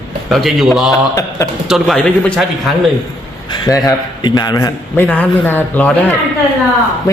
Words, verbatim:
เราจะอยู่รอจนกว่าจะได้ขึ้นไปใช้อีกครั้งหนึ่งนะครับอีกนานไหมฮะไม่นานไม่นานรอได้ไม่นานเกินรอ